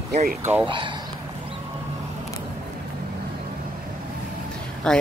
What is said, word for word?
There you go.